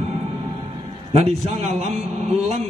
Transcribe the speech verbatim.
Nah di sana lam lam